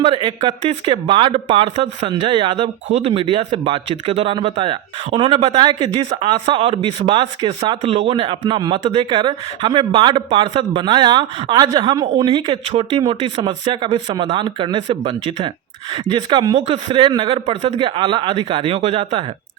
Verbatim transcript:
Number इकतीस के ward पार्षद संजय यादव खुद मीडिया से बातचीत के दौरान बताया। उन्होंने बताया कि जिस आशा और विश्वास के साथ लोगों ने अपना मत देकर हमें वार्ड पार्षद बनाया, आज हम उन्हीं के छोटी मोटी समस्या का भी समाधान करने से वंचित हैं, जिसका मुख्य श्रेय नगर परिषद के आला अधिकारियों को जाता है।